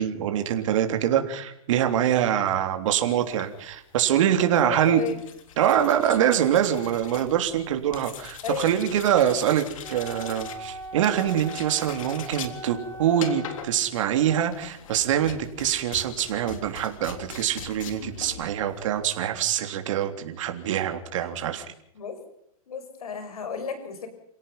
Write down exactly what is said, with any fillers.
اغنيتين ثلاثه كده ليها معايا بصمات يعني. بس قولي لي كده، هل اه لا لا لازم لازم ما ما نقدرش ننكر دورها. طب خليني كده اسالك، آه، ايه الاغاني اللي انت مثلا ممكن تكوني بتسمعيها بس دايما تتكسفي مثلا تسمعيها قدام حد، او تتكسفي تقولي ان انت بتسمعيها وبتاع، وتسمعيها في السر كده وتبقي مخبيها وبتاع ومش عارف ايه؟ بص بص هقول لك